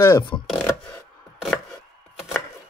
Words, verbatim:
telefon.